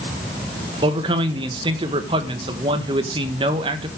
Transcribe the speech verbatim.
Overcoming the instinctive repugnance of one who had seen no active